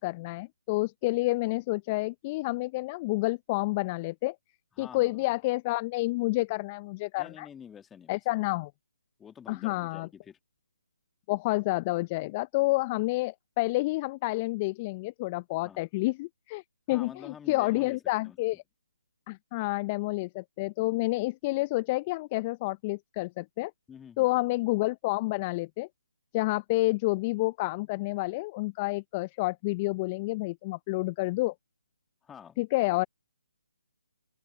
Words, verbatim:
करना है, तो उसके लिए मैंने सोचा है कि हम एक है ना गूगल फॉर्म बना लेते कि हाँ, कोई हाँ। भी आके ऐसा नहीं मुझे करना है, मुझे नहीं, नहीं, करना है, नहीं, नहीं, वैसे नहीं, ऐसा वैसे नहीं। ना हो। वो तो भगदड़ हो हाँ, जाएगी तो फिर। बहुत ज्यादा हो जाएगा, तो हमें पहले ही हम टैलेंट देख लेंगे थोड़ा बहुत हाँ, एटलीस्ट हाँ, मतलब हम कि डेमो ले ऑडियंस सकते हैं आके, उसका। हाँ डेमो ले सकते हैं। तो मैंने इसके लिए सोचा है कि हम कैसे शॉर्ट लिस्ट कर सकते हैं। हुँ, हुँ, हुँ। तो हम एक गूगल फॉर्म बना लेते हैं जहाँ पे जो भी वो काम करने वाले उनका एक शॉर्ट वीडियो बोलेंगे भाई तुम अपलोड कर दो, हाँ, ठीक है, और